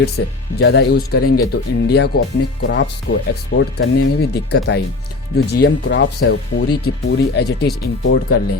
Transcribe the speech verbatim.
से ज़्यादा यूज़ करेंगे तो इंडिया को अपने क्रॉप्स को एक्सपोर्ट करने में भी दिक्कत आई। जो जीएम क्रॉप्स है वो पूरी की पूरी एज इट इज़ इम्पोर्ट कर लें